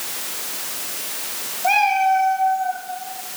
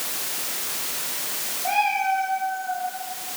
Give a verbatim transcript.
(no speech)